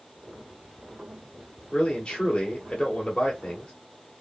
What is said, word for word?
Really and truly, I don't want to buy things.